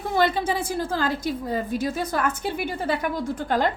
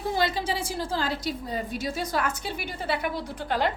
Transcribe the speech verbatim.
Welcome জানাচ্ছি নতুন আরেকটি ভিডিওতে। সো আজকের ভিডিওতে দেখাবো দুটো কালার,